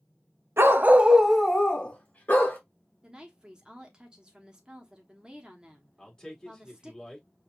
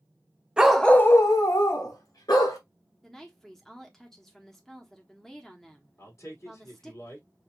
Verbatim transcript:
The knife frees all it touches from the spells that have been laid on them. I'll take it if you like.